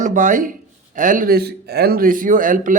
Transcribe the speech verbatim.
by L race N ratio L plus